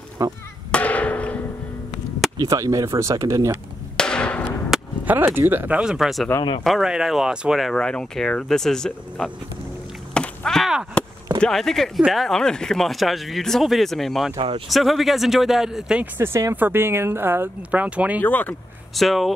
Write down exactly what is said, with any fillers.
Well, you thought you made it for a second, didn't you? How did I do that? That was impressive. I don't know. All right, I lost. Whatever. I don't care. This is... Uh, ah! I think that I'm gonna make a montage of you. This whole video is a main montage. So hope you guys enjoyed that. Thanks to Sam for being in uh, round twenty. You're welcome. So